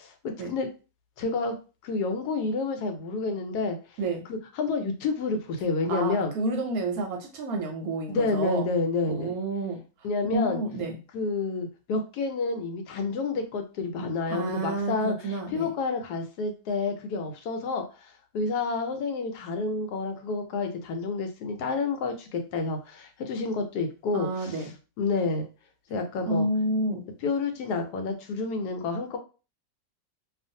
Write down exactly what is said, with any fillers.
그 네. 근데 제가 그 연구 이름을 잘 모르겠는데 네. 그 한번 유튜브를 보세요. 아, 왜냐면 그 우리 동네 의사가 추천한 연고인 거죠? 네네네네네. 오, 왜냐면 오, 네. 그 몇 개는 이미 단종된 것들이 많아요. 그래서 아, 막상 그렇구나. 네. 피부과를 갔을 때 그게 없어서 의사 선생님이 다른 거랑 그거가 이제 단종됐으니 다른 걸 주겠다 해서 해주신 것도 있고, 아, 네. 네. 그래서 약간 뭐 오, 뾰루지 나거나 주름 있는 거 한꺼번에